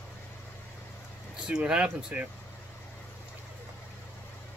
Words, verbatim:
Let's see what happens here.